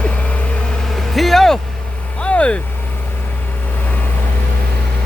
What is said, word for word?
อีกทีเอาเอ้ย